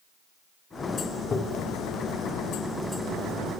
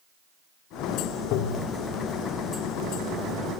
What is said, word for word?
(no speech)